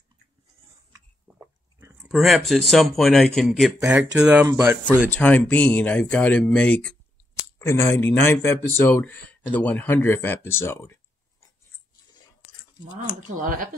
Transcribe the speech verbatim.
Perhaps at some point I can get back to them, but for the time being, I've got to make the ninety-ninth episode and the one hundredth episode. Wow, that's a lot of episodes.